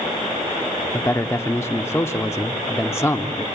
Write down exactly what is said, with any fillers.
A better definition of socialism, than some,